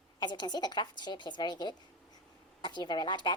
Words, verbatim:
As you can see, the craft shape is very good. A few very large beds